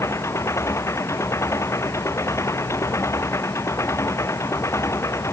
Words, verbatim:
(no speech)